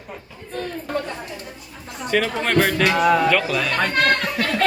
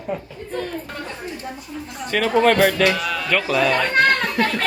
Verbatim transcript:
Sino po may birthday? Joke lang.